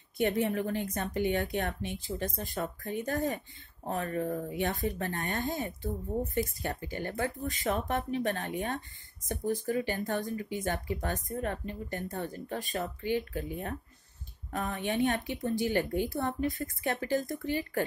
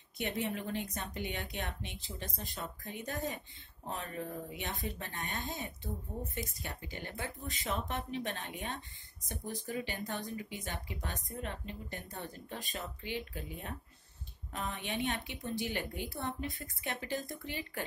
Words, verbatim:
कि अभी हम लोगों ने एग्जाम्पल लिया कि आपने एक छोटा सा शॉप खरीदा है और या फिर बनाया है, तो वो फिक्स्ड कैपिटल है। बट वो शॉप आपने बना लिया, सपोज करो टेन थाउजेंड रुपीज़ आपके पास थे और आपने वो टेन थाउजेंड का शॉप क्रिएट कर लिया, यानी आपकी पूंजी लग गई, तो आपने फिक्स्ड कैपिटल तो क्रिएट कर